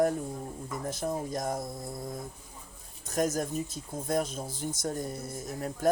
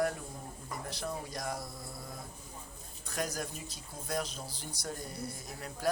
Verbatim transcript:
ou, ou des machins où il y a euh, treize avenues qui convergent dans une seule et, et même place.